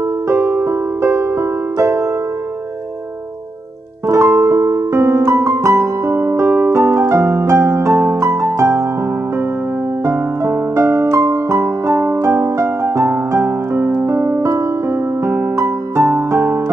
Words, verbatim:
(no speech)